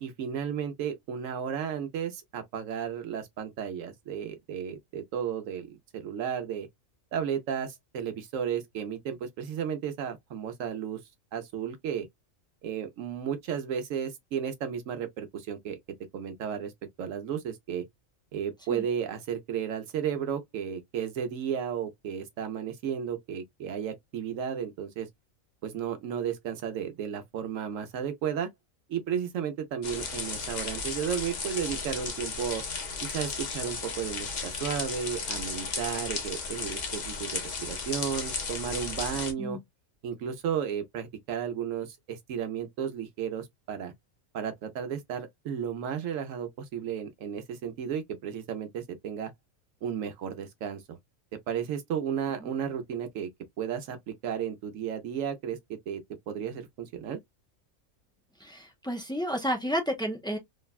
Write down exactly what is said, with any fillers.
y finalmente una hora antes apagar las pantallas de de de todo, del celular, de tabletas, televisores que emiten, pues, precisamente esa famosa luz azul que, eh, muchas veces tiene esta misma repercusión que que te comentaba respecto a las luces, que, eh, Sí, puede hacer creer al cerebro que que es de día o que está amaneciendo, que que hay actividad, entonces, pues, no no descansa de de la forma más adecuada. Y precisamente también en esa hora antes de dormir, pues, dedicar un tiempo, quizá, a escuchar un poco de música suave, a meditar, eje eh, ejercicios de respiración, tomar un sí. baño, incluso, eh, practicar algunos estiramientos ligeros para para tratar de estar lo más relajado posible en en ese sentido y que precisamente se tenga un mejor descanso. ¿Te parece esto una una rutina que que puedas aplicar en tu día a día? ¿Crees que te te podría ser funcional? Pues sí, o sea, fíjate que, eh